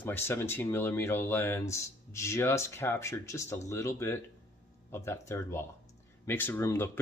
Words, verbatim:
My seventeen millimeter lens just captured just a little bit of that third wall. Makes the room look